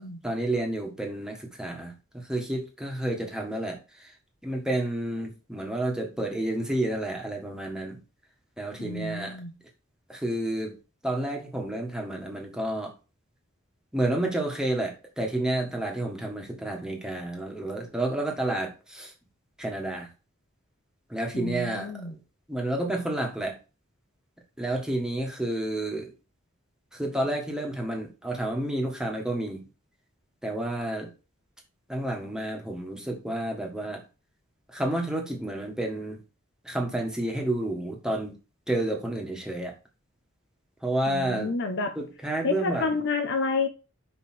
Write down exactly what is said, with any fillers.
ตอนนี้เรียนอยู่เป็นนักศึกษาก็คือคิดก็เคยจะทำนั่นแหละที่มันเป็นเหมือนว่าเราจะเปิดเอเจนซี่นั่นแหละอะไรประมาณนั้นแล้วทีอืเนี้ยมคือตอนแรกที่ผมเริ่มทำมันนะมันก็เหมือนว่ามันจะโอเคแหละแต่ทีเนี้ยตลาดที่ผมทำมันคือตลาดอเมริกาแล้วแล้วแล้วแล้วก็ตลาดแคนาดาแล้วทีอืเนี้ยมเหมือนเราก็เป็นคนหลักแหละแล้วทีนี้คือคือตอนแรกที่เริ่มทำมันเอาถามว่ามีลูกค้าไหมก็มีแต่ว่าตั้งหลังๆมาผมรู้สึกว่าแบบว่าคำว่าธุรกิจเหมือนมันเป็นคำแฟนซีให้ดูหรูตอนเจอกับคนอื่นเฉยๆอ่ะเพราะว่าอืมเหมือนแบบสุดท้ายเฮ้ยเธอเบื้องหลัง ทำงานอะไร